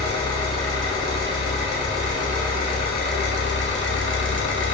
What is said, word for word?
(no speech)